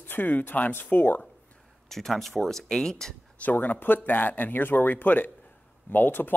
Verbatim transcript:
two times four. two times four is eight. So we're going to put that, and here's where we put it. Multiply